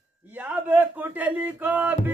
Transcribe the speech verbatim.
या बे कुटेली को